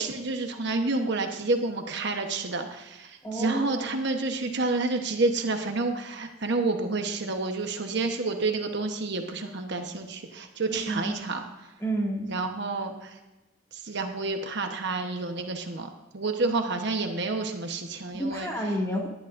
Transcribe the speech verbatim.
是就是从那运过来，直接给我们开了吃的。然后哦。他们就去抓了，他就直接吃了。反正反正我不会吃的，我就首先是我对那个东西也不是很感兴趣，就尝一尝。嗯。然后然后我也怕它有那个什么，不过最后好像也没有什么事情，因为你怕里面会